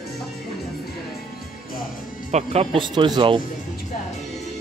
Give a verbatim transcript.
Пока пустой зал.